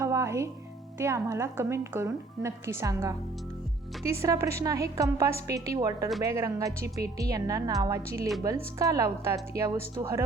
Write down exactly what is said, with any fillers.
हवा आहे ते आम्हाला कमेंट करून नक्की सांगा. तिसरा प्रश्न आहे, कंपास पेटी, वॉटर बॅग, रंगाची पेटी यांना नावाची लेबल्स का लावतात? या वस्तू हरप